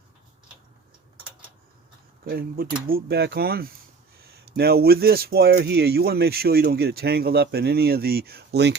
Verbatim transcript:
Go ahead and put your boot back on. Now with this wire here, you want to make sure you don't get it tangled up in any of the link